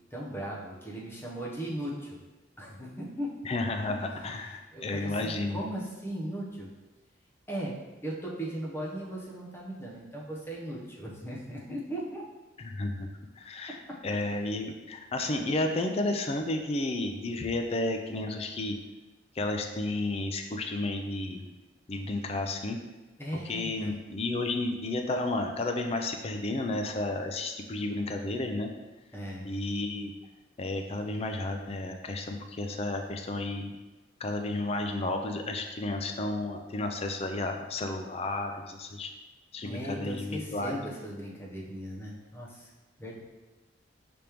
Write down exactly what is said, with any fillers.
Tão bravo que ele me chamou de inútil. Eu Eu falei assim, como imagino. assim inútil? É, eu tô pedindo bolinha e você não tá me dando, então você é inútil. É, e, assim, e é até interessante que, de ver até crianças que, que elas têm esse costume aí de, de brincar assim, porque É, então. e hoje em dia tá uma, cada vez mais se perdendo, né, essa, esses tipos de brincadeiras, né, É, e é cada vez mais rápido é, a questão, porque essa questão aí, cada vez mais novas, as crianças estão tendo acesso aí a celulares, essas, essas é, então brincadeiras esquecendo virtuais. dessas brincadeirinhas, né? Nossa, verdade.